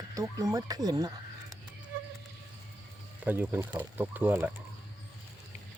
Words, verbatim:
ตกอยู่เมื่อคืนเนาะพายุเป็นเขาตกทั่วแหละ